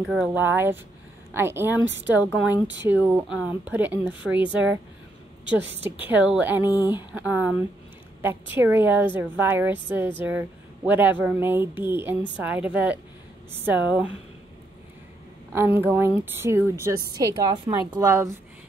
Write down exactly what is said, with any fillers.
alive. I am still going to um, put it in the freezer just to kill any um, bacterias or viruses or whatever may be inside of it. So I'm going to just take off my glove